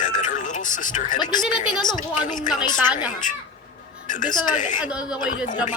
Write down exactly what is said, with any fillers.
that her little sister had experienced anything strange. To this day, ano, ano, ano,